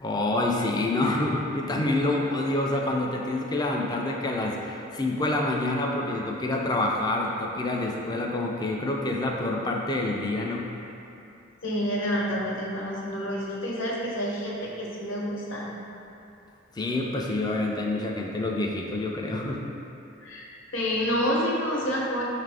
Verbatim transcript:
Ay, sí, no, yo también lo odio, o sea, cuando te tienes que levantar de que a las cinco de la mañana porque te toca ir a trabajar, te toca ir a la escuela, como que yo creo que es la peor parte del día, ¿no? Sí, el levantarme temprano sí no lo disfruto. Y sabes que si hay gente que sí le gusta. Sí, pues sí, obviamente hay mucha gente, los viejitos, yo creo. Sí, no, sí he conocido a